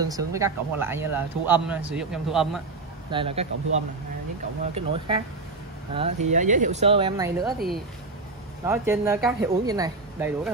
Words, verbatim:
tương xứng với các cổng còn lại như là thu âm, sử dụng trong thu âm á. Đây là các cổng thu âm này, những cổng kết nối khác. Đó, thì giới thiệu sơ về em này nữa thì nó trên các hiệu ứng như này, đầy đủ các